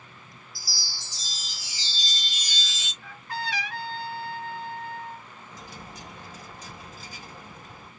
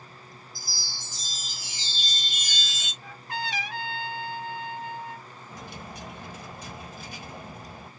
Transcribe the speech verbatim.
(no speech)